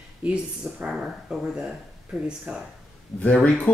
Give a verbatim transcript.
Use this as a primer over the previous color. Very cool.